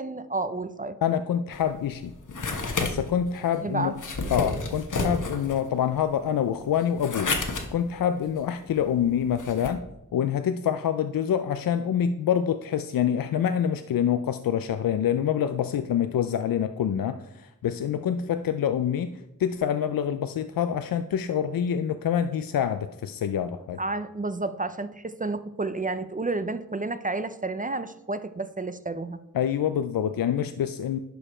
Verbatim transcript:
اه قول طيب. انا كنت حاب اشي هسه كنت حاب إيه بقى؟ اه كنت حاب انه طبعا هذا انا واخواني وابوي، كنت حاب انه احكي لامي مثلا وانها تدفع هذا الجزء عشان امي برضه تحس، يعني احنا ما عندنا مشكله انه قسطره شهرين لانه مبلغ بسيط لما يتوزع علينا كلنا، بس انه كنت افكر لامي تدفع المبلغ البسيط هذا عشان تشعر هي انه كمان هي ساعدت في السياره هاي. عن بالضبط، عشان تحسوا انكم كل يعني تقولوا للبنت كلنا كعيله اشتريناها مش اخواتك بس اللي اشتروها. ايوه بالضبط، يعني مش بس إن